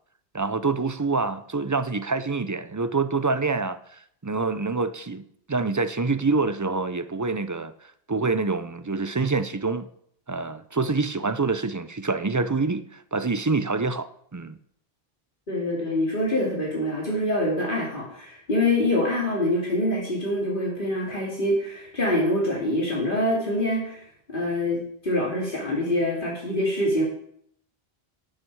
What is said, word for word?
然后多读书啊，做让自己开心一点，多多多锻炼啊，能够能够提让你在情绪低落的时候也不会那个不会那种就是深陷其中，呃，做自己喜欢做的事情，去转移一下注意力，把自己心理调节好。嗯。对对对，你说这个特别重要，就是要有一个爱好，因为一有爱好呢，你就沉浸在其中，就会非常开心，这样也能够转移，省着成天，呃，就老是想这些发脾气的事情。